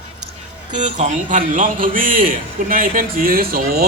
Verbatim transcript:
คือของท่านรองทวีคุณนายเพ็ญศรีโส